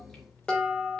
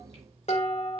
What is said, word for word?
(no speech)